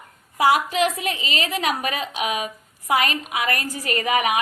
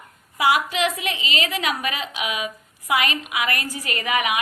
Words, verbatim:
ഫാക്ടേഴ്സിൽ ഏത് number sign arrange ചെയ്താലാണ്